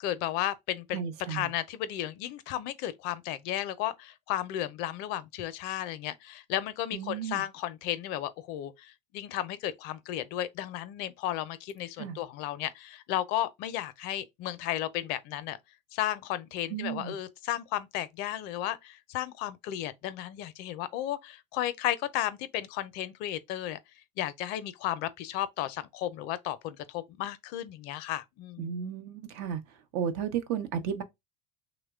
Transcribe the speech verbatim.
เกิดแบบว่าเป็นเป็นปใชระธา่ นาธิบดี อย่างยิ่งทำให้เกิดความแตกแยก แล้วก็ความเหลื่อมล้ำระหว่างเชื้อชาติ อะไรอย่างเงี้ย แล้วมันก็อืมีคนสร้างม คอนเทนต์ที่แบบว่า โอ้โฮ ยิ่งทำให้เกิดความเกลียดด้วย ดังนั้นใน พอเรามาคิดในส่คว่นตัะ วของเราเนี่ย เราก็ไม่อยากให้เมืองไทยเราเป็นแบบนั้นน่ะ สร้างคอนเทนอต์ที่แบบว่า เอืม อ สร้างความแตกแยก หรือว่าสร้างความเกลียด ดังนั้นอยากจะเห็นว่า โอ้ คอย ใครก็ตามที่เป็นคอนเทนต์ Creator เนี่ย อยากจะให้มีความรับผิดชอบต่อสังคม หรือว่าต่อผลกระทบมากขึ้น อย่างเงี้ยค่ะ อือืม ม ค่ะ โอ้ เท่าที่คุณอธิ บ